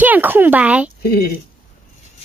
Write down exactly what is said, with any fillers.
一片空白。嘿嘿。